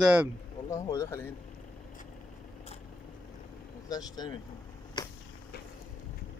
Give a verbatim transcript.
ده والله هو دخل هنا ما طلعش تاني من هنا.